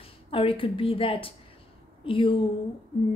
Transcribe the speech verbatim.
Or it could be that you